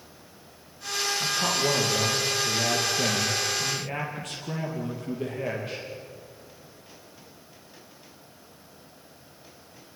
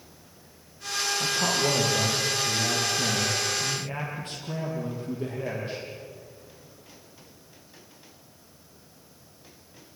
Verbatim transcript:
I caught one of them, the lad finished, in the act of scrambling through the hedge.